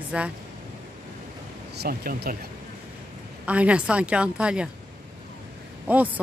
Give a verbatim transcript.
Güzel. Sanki Antalya. Aynen sanki Antalya. Olsun.